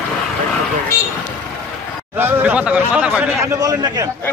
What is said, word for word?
কথা কর কথা কর আপনি বলেন না কেন